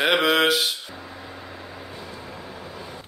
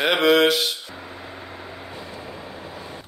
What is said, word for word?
Hebbers.